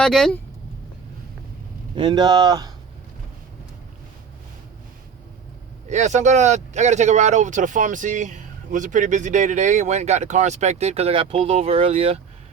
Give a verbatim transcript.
again. And uh yeah, so I'm gonna I gotta take a ride over to the pharmacy. It was a pretty busy day today. I went and got the car inspected because I got pulled over earlier.